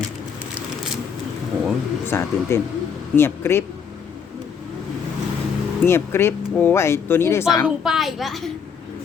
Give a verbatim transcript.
โอ้โหสาตื่นเต้นเงียบกริบเงียบกริบโอ้ไอตัวนี้ได้สามลุงป้าอีกแล้ว